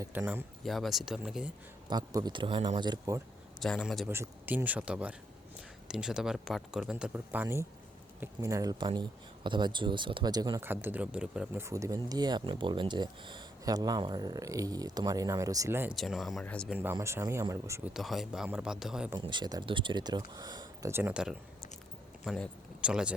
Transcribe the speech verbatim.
একটা নাম ইয়া বাসিত আপনাকে পাক পবিত্র হয় নামাজের পর জায়নামাজে বসে তিন শতবার তিন শতবার পাঠ করবেন। তারপর পানি, এক মিনারেল পানি অথবা জুস অথবা যে কোনো খাদ্যদ্রব্যের উপর আপনি ফু দিবেন, দিয়ে আপনি বলবেন যে হে আল্লাহ, আমার এই তোমার এই নামের উসিলায় যেন আমার হাজব্যান্ড বা আমার স্বামী আমার বশীভূত হয় বা আমার বাধ্য হয় এবং সে তার দুশ্চরিত্রটা যেন তার মানে চলে যায়।